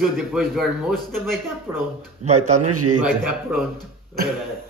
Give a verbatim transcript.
Depois do almoço vai estar pronto. Vai estar no jeito. Vai estar pronto. É.